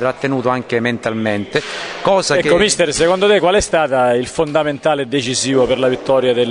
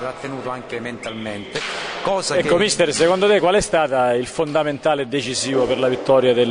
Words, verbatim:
trattenuto anche mentalmente, cosa ecco, che... mister, secondo te qual è stato il fondamentale decisivo per la vittoria del